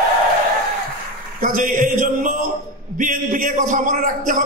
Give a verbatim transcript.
কাজেই এই জন্য বিএনপিকে কথা মনে রাখতে হবে।